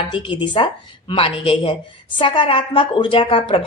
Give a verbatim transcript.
शांति की दिशा मानी गई है। सकारात्मक ऊर्जा का प्रभाव